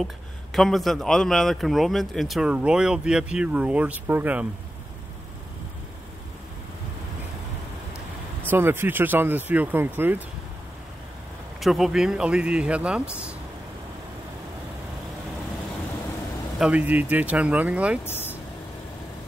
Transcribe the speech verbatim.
come with an automatic enrollment into our Royal V I P Rewards program. Some of the features on this vehicle include triple beam L E D headlamps, L E D daytime running lights,